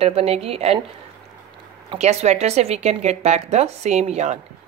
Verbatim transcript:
बनेगी एंड क्या स्वेटर से we can get back the same yarn.